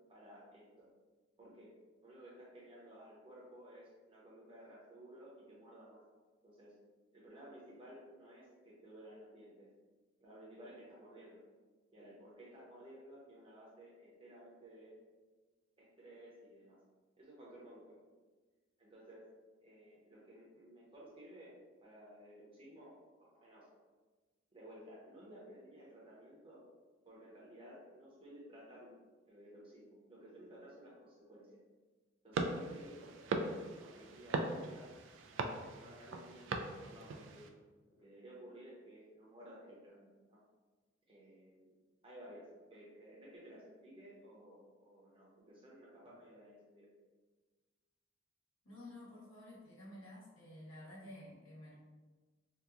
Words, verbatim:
para esto. Porque lo único que estás generando al cuerpo es una conducta de reaseguro y que muerda más. Entonces, el problema principal no es que te duelan los dientes. El problema principal es que estás mordiendo. Y ahora, el por qué estás mordiendo tiene una base enteramente de estrés y demás. Es un factor conductual. Entonces, eh, lo que mejor sirve para el bruxismo, por lo menos de vuelta, no en la primera línea de tratamiento, porque en realidad no suele tratar el bruxismo. Lo que suele tratar son las consecuencias. Entonces, lo que debería ocurrir es que no muerdas directamente, ¿no? Eh, hay varias. ¿Querés que te las explique o, o no? Porque son capaz medio denso, un día. No, no, por favor, explícamelas. Eh, la verdad que, que me,